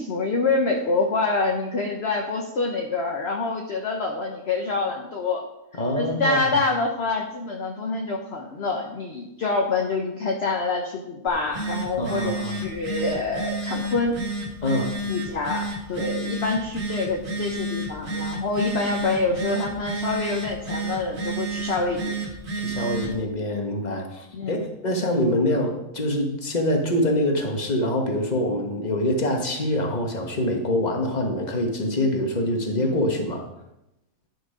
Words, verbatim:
服，因为美国话你可以在波士顿那边，然后觉得冷了你可以去奥兰多。但是加拿大的话，基本上冬天就很冷，你就要不然就离开加拿大去古巴，然后或者去坎昆度假，对，一般去这个这些地方，然后一般要不然有时候他们稍微有点钱的人就会去夏威夷。去夏威夷那边，明白。哎，那像你们那样，就是现在住在那个城市，然后比如说我们有一个假期，然后想去美国玩的话，你们可以直接，比如说就直接过去吗？